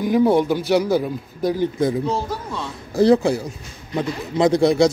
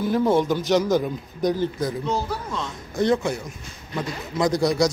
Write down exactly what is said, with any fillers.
Ünlü mü oldum canlarım, derinliklerim? Oldun mu? Yok ayol. Madik, Madik